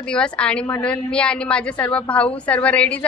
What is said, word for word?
दिवस आणि म्हणून मी आणि माझे सर्व भाऊ सर्व रेडी